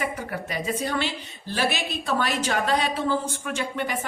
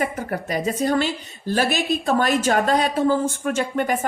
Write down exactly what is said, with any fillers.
Sector करता है। जैसे हमें लगे कि कमाई ज्यादा है तो हम उस प्रोजेक्ट में पैसा